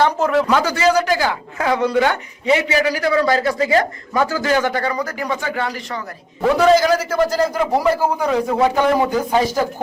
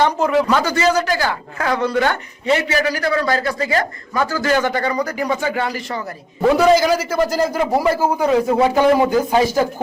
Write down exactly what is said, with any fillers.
দাম পড়বে মাত্র দুই হাজার টাকা। হ্যাঁ বন্ধুরা, এই পেয়ারটা নিতে পারেন ভাইয়ের কাছ থেকে মাত্র দুই হাজার টাকার মধ্যে ডিম বাচ্চা গ্যারান্টি সহকারে। বন্ধুরা এখানে দেখতে পাচ্ছেন এক জোড়া বোম্বাই কবুতর রয়েছে হোয়াইট কালারের মধ্যে, সাইজটা